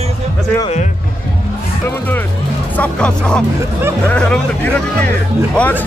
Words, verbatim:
안녕하세요. 네. 여러분들 쌉가 쌉. 네, 여러분들 미라진님. 아,